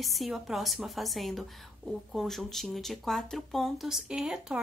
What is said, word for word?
inicio a próxima fazendo o conjuntinho de quatro pontos e retorno